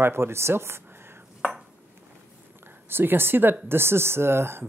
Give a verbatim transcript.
tripod itself. So you can see that this is uh,